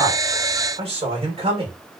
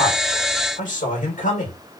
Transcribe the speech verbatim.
I saw him coming.